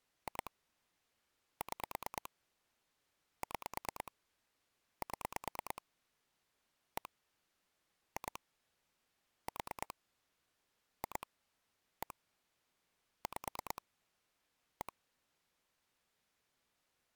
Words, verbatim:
(no speech)